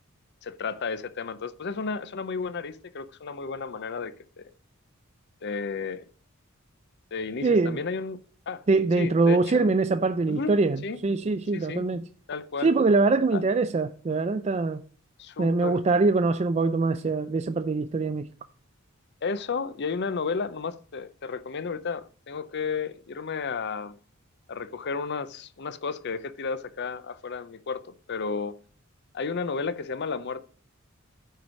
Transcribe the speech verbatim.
se trata de ese tema. Entonces, pues es una, es una muy buena arista y creo que es una muy buena manera de que te, te, te inicies. Sí. También hay un... Ah, de, de sí, introducirme de en esa parte de la uh -huh, historia. Sí, sí, sí, sí, sí totalmente. Sí, tal cual. Sí, porque la verdad que me interesa. La verdad está, me, me gustaría conocer un poquito más de, de esa parte de la historia de México. Eso, y hay una novela, nomás te, te recomiendo ahorita, tengo que irme a, a recoger unas, unas cosas que dejé tiradas acá afuera de mi cuarto, pero hay una novela que se llama La Muerte,